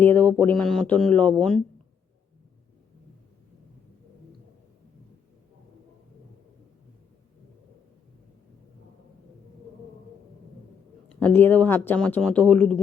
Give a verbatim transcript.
দিয়ে দেবো পরিমাণ মতন লবণ, আর দিয়ে দেবো হাফ চামচ মতো হলুদ।